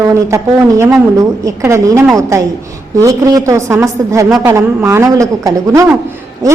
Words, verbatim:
లోని తపో నియమములు ఎక్కడ లీనమవుతాయి? ఏ క్రియతో సమస్త ధర్మఫలం మానవులకు కలుగునో